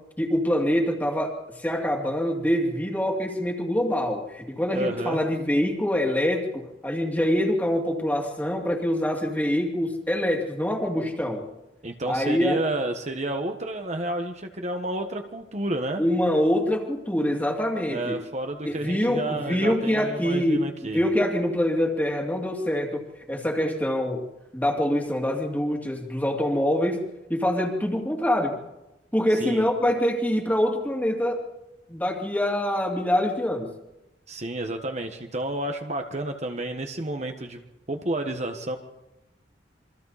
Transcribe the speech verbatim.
que o planeta estava se acabando devido ao aquecimento global. E quando a gente uhum. fala de veículo elétrico, a gente já ia educar uma população para que usasse veículos elétricos, não a combustão. Então Aí, seria, seria outra, na real a gente ia criar uma outra cultura, né? Uma outra cultura, exatamente. É, fora do que a viu, gente já, viu já que aqui, aqui. Viu que aqui no planeta Terra não deu certo essa questão da poluição das indústrias, dos automóveis, e fazer tudo o contrário. Porque Sim. senão vai ter que ir para outro planeta daqui a milhares de anos. Sim, exatamente. Então eu acho bacana também, nesse momento de popularização